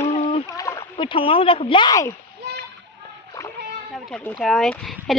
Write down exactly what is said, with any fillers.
Cô thằng nó ra khủng lại. Sao thật rồi.